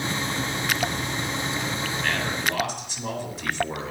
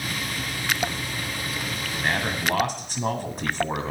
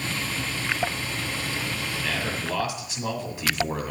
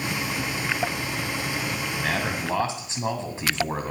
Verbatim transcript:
And it lost its novelty for them.